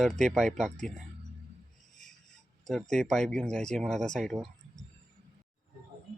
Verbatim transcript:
तर ते पाईप लागतील, तर ते पाईप घेऊन जायचे मला आता साईडवर.